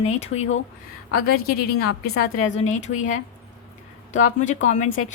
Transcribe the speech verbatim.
Resonate हुई हो। अगर ये रीडिंग आपके साथ रेजोनेट हुई है तो आप मुझे कमेंट सेक्शन